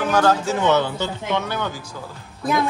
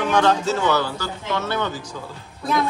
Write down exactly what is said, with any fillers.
मा राख्दिनु भयो भने त टन्नैमा भिक्छ होला।